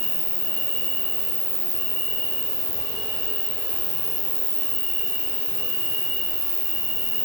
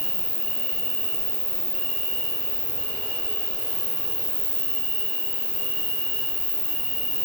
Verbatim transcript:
(no speech)